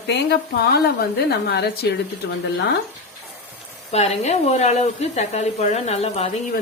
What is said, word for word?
தேங்காய் பாலை வந்து நம்ம அரைச்சி எடுத்துட்டு வந்துடலாம். பாருங்க, ஓரளவுக்கு தக்காளி பழம் நல்லா வதங்கி